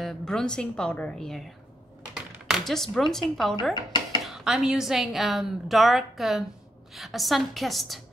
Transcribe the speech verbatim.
bronzing powder here. Okay, just bronzing powder. I'm using um, dark, uh, a sun-kissed